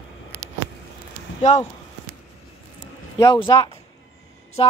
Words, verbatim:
Yo. Yo, Zach. Zach.